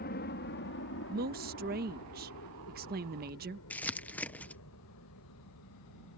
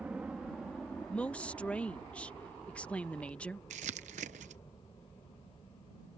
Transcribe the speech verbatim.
"Most strange!" exclaimed the Major.